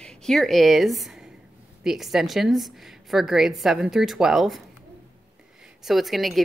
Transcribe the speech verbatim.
Here is the extensions for grades seven through twelve. So it's going to give